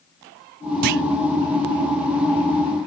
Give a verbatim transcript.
(no speech)